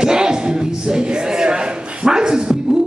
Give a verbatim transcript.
has to be saved. Yes. Righteous people